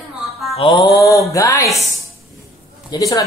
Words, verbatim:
Oh guys, jadi sudah